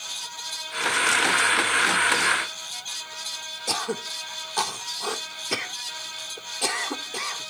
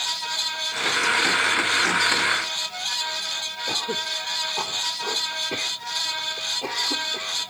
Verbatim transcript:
(no speech)